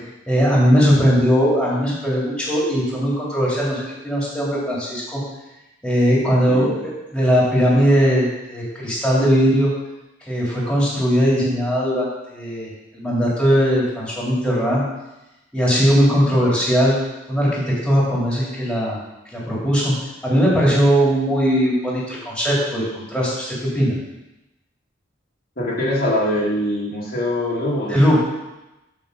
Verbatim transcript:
Eh, a mí me sorprendió a mí me sorprendió mucho y fue muy controversial, no sé qué opina usted, hombre Francisco, eh, cuando eh, de la pirámide de cristal de vidrio que fue construida y diseñada durante el mandato de François Mitterrand y ha sido muy controversial. Fue un arquitecto japonés el que la, que la propuso. A mí me pareció muy bonito el concepto, el contraste. ¿Usted qué opina? ¿Te refieres a la del Museo Louvre? De Louvre.